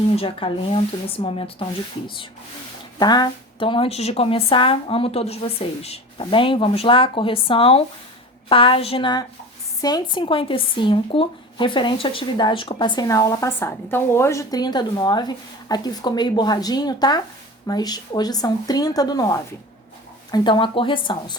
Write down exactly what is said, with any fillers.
de acalento nesse momento tão difícil, tá? Então, antes de começar, amo todos vocês, tá bem? Vamos lá, correção, página cento e cinquenta e cinco, referente à atividade que eu passei na aula passada. Então, hoje, trinta do nove, aqui ficou meio borradinho, tá? Mas hoje são trinta do nove. Então, a correção,